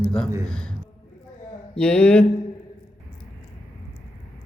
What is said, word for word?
네. 예.